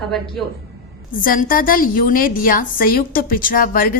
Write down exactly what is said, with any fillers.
खबर की ओर। जनता दल यू ने दिया संयुक्त पिछड़ा वर्ग